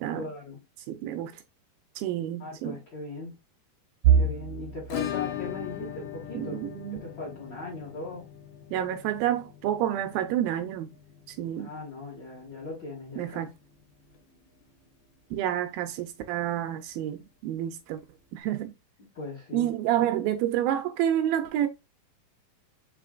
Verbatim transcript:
Claro. Sí, me gusta. Sí, Ah, sí. pues qué bien, qué bien. ¿Y te falta, qué me dijiste? Poquito. ¿Qué te falta? ¿Un año, dos? Ya me falta poco, me falta un año. Sí, Ah, no, ya, ya lo tienes, ya me está. falta. Ya casi está, sí, listo. Pues sí. Y a ver, de tu trabajo, ¿qué es lo que